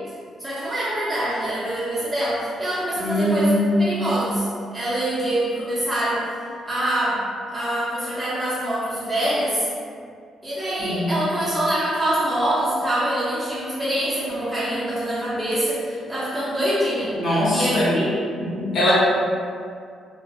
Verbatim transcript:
Só que não era verdade, né? Era coisa da cabeça dela. E ela começou a fazer coisas Hum. perigosas. Ela e o Jamie começaram a, a consertar umas motos velhas. E daí ela Uhum. começou a andar com aquelas motos e tal. E ela não tinha uma experiência com cocaína, batendo na cabeça. Tava ficando doidinha. E Nossa, aí. ela